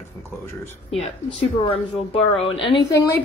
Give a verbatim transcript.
enclosures. Yeah, superworms will burrow in anything they